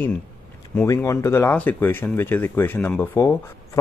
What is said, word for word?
Moving on to the last equation, which is equation number four.